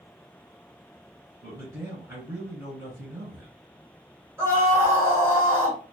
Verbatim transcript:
But madame, I really know nothing of him. Oh!